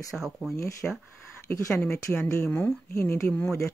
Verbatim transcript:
Sasa kuonyesha ikisha nimetia ndimu. Hii ni ndimu moja